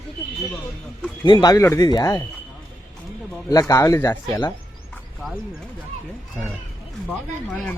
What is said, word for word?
ನೀನು ಬಾವಿಲಿ ಹೊಡೆದಿದ್ಯಾ? ಇಲ್ಲ ಕಾವಲಿ ಜಾಸ್ತಿ ಅಲ್ಲ? ಹಾಂ.